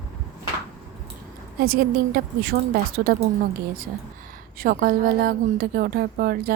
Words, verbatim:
আজকের দিনটা ভীষণ ব্যস্ততাপূর্ণ গিয়েছে। সকালবেলা ঘুম থেকে ওঠার পর যা